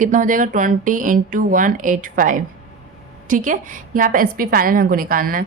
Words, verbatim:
कितना हो जाएगा twenty into one eight five. ठीक है, यहाँ पे एस पी फाइनल हमको निकालना है।